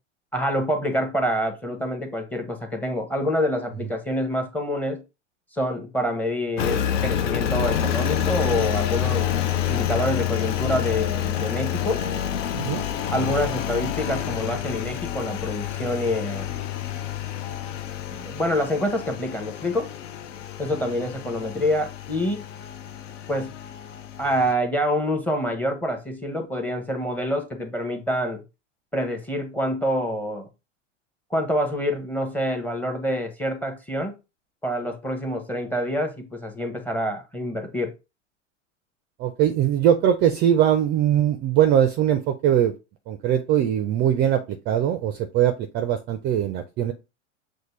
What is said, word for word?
Ajá, lo puedo aplicar para absolutamente cualquier cosa que tengo. Algunas de las aplicaciones más comunes son para medir crecimiento económico o algunos indicadores de coyuntura de, de México. Ujú. Algunas estadísticas como lo hacen INEGI con la producción y... eh, bueno, las encuestas que aplican, ¿me explico? Eso también es econometría y pues ah, ya un uso mayor, por así decirlo, podrían ser modelos que te permitan predecir cuánto, cuánto va a subir, no sé, el valor de cierta acción para los próximos treinta días y pues así empezar a, a invertir. Ok, y yo creo que sí va, mm, bueno, es un enfoque concreto y muy bien aplicado, o se puede aplicar bastante en acciones